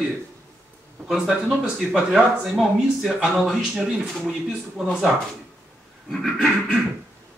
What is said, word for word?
Константинопольський патріарх займав місце аналогічне римському єпископу на Заході.